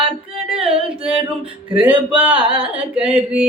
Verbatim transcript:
கடல் தரும் கிருபாகரி